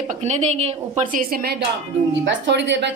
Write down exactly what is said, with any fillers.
पकने देंगे, ऊपर से इसे मैं ढक दूंगी। बस थोड़ी देर बाद